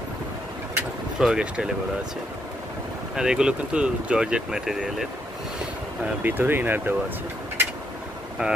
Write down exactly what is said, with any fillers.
Frog স্টাইলে করা আছে। আর এগুলো কিন্তু জর্জেট ম্যাটেরিয়ালের, ভিতরে ইনার দেওয়া আছে।